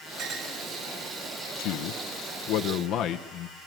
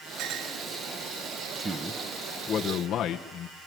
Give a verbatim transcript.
two, whether light